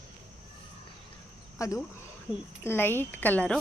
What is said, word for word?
ಅದು light colour